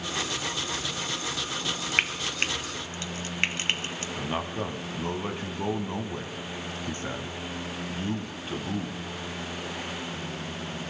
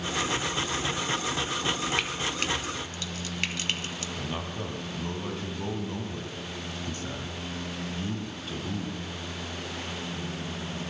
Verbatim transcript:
Nafta, no letting go nowhere, he said. You taboo.